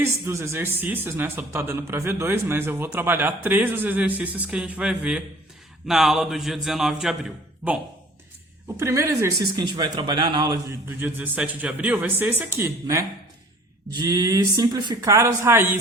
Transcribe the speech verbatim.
dos exercícios, né? Só tá dando para ver dois, mas eu vou trabalhar três dos exercícios que a gente vai ver na aula do dia dezenove de abril. Bom, o primeiro exercício que a gente vai trabalhar na aula de, do dia dezessete de abril vai ser esse aqui, né? De simplificar as raízes.